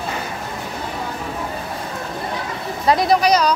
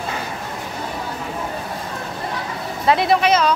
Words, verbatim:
Dali doon kayo, oh.